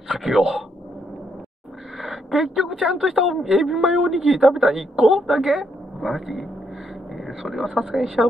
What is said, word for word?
酒を。結局ちゃんとしたエビマヨおにぎり食べたらいっこだけ？マジ？えー、それはさすがにしちゃう。